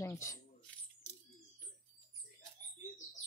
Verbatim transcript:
gente.